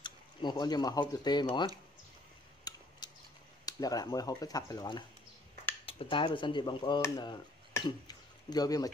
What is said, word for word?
บางคนจะมาhộp từ tê mà lẹ lại mới hộp cái chặt phải lóa này bên tay bên sân thì bằng ơn là do vì mà